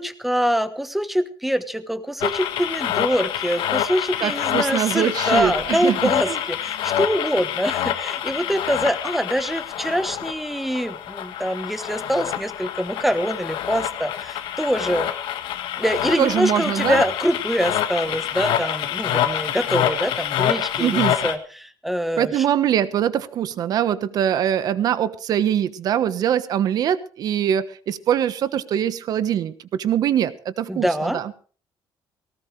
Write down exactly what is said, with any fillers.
Лучка, кусочек перчика, кусочек помидорки, кусочек, я Как не знаю, вкусно звучит. сырка, колбаски, что угодно. И вот это за а, даже вчерашний, м, там, если осталось несколько макарон или паста, тоже. Ля или Тоже немножко у можно, да? тебя крупы осталось, да, там, ну, вернее, готовой, да, там, гречки, Мгм. риса, э, ш Поэтому омлет, вот это вкусно, да? Вот это, э, одна опция яиц, да? Вот сделать омлет и использовать что-то, что есть в холодильнике. Почему бы и нет? Это вкусно, Да. да.